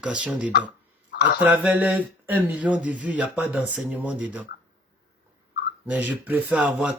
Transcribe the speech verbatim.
dedans. À travers les un million de vues, il n'y a pas d'enseignement dedans. Mais je préfère avoir